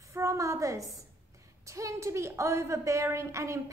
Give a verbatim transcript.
from others, tend to be overbearing and